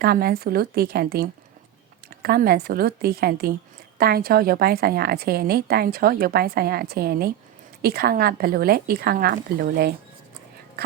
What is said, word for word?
ကာမန်ဆိုလို့သိခံသည်ကာမန်ဆိုလို့သိခံသည်တိုင်ချောရုပ်ပိုင်းဆိုင်ရာအခြေအနေတိုင်ချောရုပ်ပိုင်းဆိုင်ရာအခြေအနေဤခါငါဘလို့လဲဤခါငါဘလို့လဲ